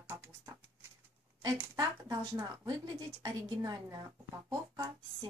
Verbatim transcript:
капуста. Это так должна выглядеть оригинальная упаковка.